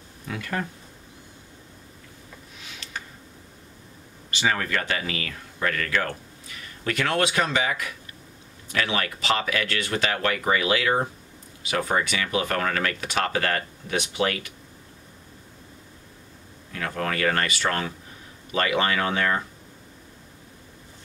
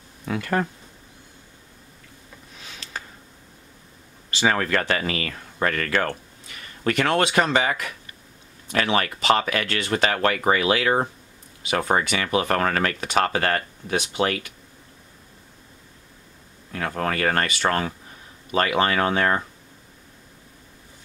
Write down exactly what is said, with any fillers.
Okay. So now we've got that knee ready to go. We can always come back and like pop edges with that white gray later. So for example, if I wanted to make the top of that, this plate, you know, if I want to get a nice strong light line on there,